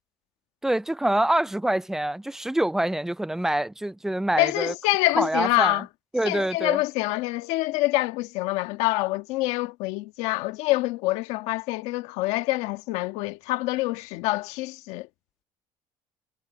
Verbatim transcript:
对，就可能二十块钱，就十九块钱就可能买就就能买但是一个现在不行烤鸭饭。了，对现现在不对对，行了，现在现在这个价格不行了，买不到了。我今年回家，我今年回国的时候发现这个烤鸭价格还是蛮贵，差不多六十到七十。